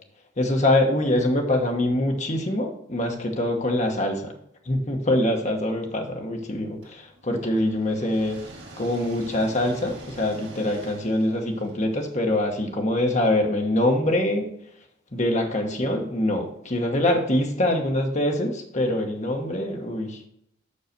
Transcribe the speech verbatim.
Eso sabe, uy, eso me pasa a mí muchísimo, más que todo con la salsa. Con la salsa me pasa muchísimo, porque uy, yo me sé como mucha salsa, o sea, literal canciones así completas, pero así como de saberme el nombre de la canción, no. Quizás el artista algunas veces, pero el nombre, uy.